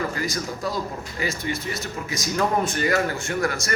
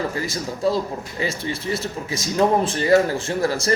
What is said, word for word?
lo que dice el tratado por esto y esto y esto, porque si no vamos a llegar a negociación de aranceles.